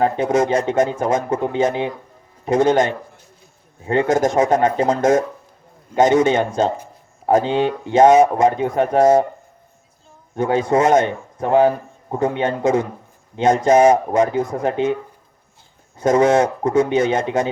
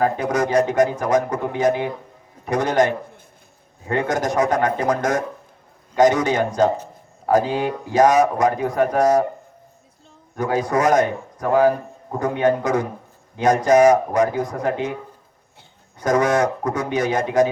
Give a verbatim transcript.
नाट्यप्रयोग या ठिकाणी चव्हाण कुटुंबियांनी ठेवलेला आहे. हेळकर दशावता नाट्य मंडळ गारिवडे यांचा. आणि या वाढदिवसाचा जो काही सोहळा आहे चव्हाण कुटुंबियांकडून निहालच्या वाढदिवसासाठी सर्व कुटुंबीय या ठिकाणी